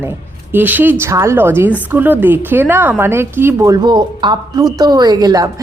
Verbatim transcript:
এসে ঝাল লজেন্সগুলো দেখে না মানে কি বলবো, আপ্লুত হয়ে গেলাম।